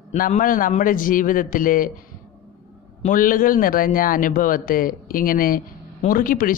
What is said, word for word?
നമ്മൾ നമ്മുടെ ജീവിതത്തിലെ മുള്ളുകൾ നിറഞ്ഞ അനുഭവത്തെ ഇങ്ങനെ മുറുക്കി പിടിച്ചു